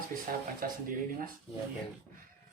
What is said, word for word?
bisa baca sendiri nih Mas. Iya. Ya.